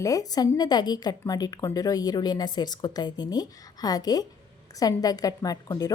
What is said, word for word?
ಸಣ್ಣದಾಗಿ ಕಟ್ ಮಾಡಿಟ್ಕೊಂಡಿರೋ ಈರುಳ್ಳಿಯನ್ನು ಸೇರಿಸ್ಕೊತಾ ಇದ್ದೀನಿ. ಹಾಗೆ ಸಣ್ಣದಾಗಿ ಕಟ್ ಮಾಡ್ಕೊಂಡಿರೋ